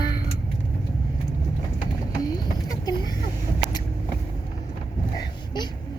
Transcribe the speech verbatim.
น่ากินมาก